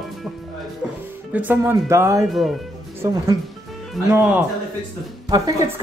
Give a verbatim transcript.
Did someone die, bro? Someone... No. I can't tell if it's the... I think it's